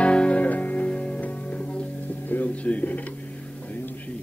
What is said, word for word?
Real cheap.